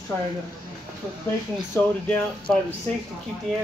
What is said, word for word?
Trying to put baking soda down by the sink to keep the